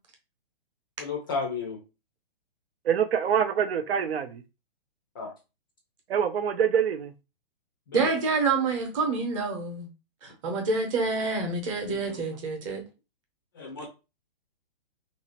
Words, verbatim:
ló ká mi o. ẹnu ká wọn sọ pé ẹnu ká mi àbí. ẹ wọ fọmọ jẹ́jẹ́ lè mi. jẹ́jẹ́ lọmọ ẹ̀kọ́ mi ń lọ o ọmọ jẹ́jẹ́ mi jẹ́jẹ́ jẹ́jẹ́. ẹ mọ